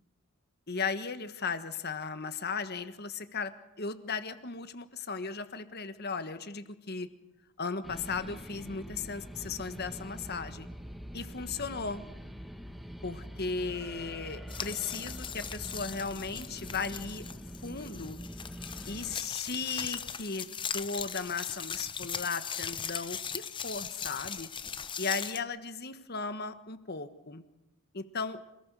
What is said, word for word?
E aí ele faz essa massagem, ele falou assim: "Cara, eu daria como última opção", e eu já falei pra ele, eu falei: "Olha, eu te digo que ano passado eu fiz muitas ses sessões dessa massagem, e funcionou, porque preciso que a pessoa realmente vá ali fundo e estique toda a massa muscular, tendão, o que for, sabe, e ali ela desinflama um pouco. Então